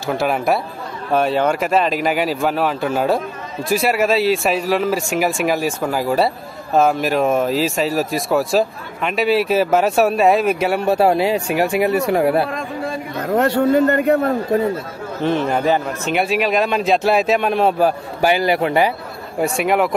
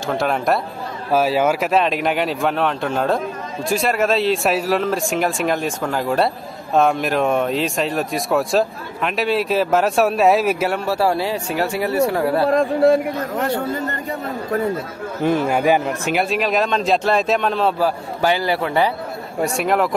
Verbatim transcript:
ఉంటాడంట. ఎవరికైతే అడిగినా కానీ ఇవ్వను అంటున్నాడు. చూశారు కదా, ఈ సైజులో మీరు సింగల్ సింగల్ తీసుకున్నా కూడా మీరు ఈ సైజులో తీసుకోవచ్చు. అంటే మీకు భరోసా ఉంది ఇవి గెలంపోతామని? సింగల్ సింగల్ తీసుకున్నావు కదా, అదే అనమాట. సింగల్ సింగల్ కదా మన జతలో అయితే మనం భయం లేకుండా సింగల్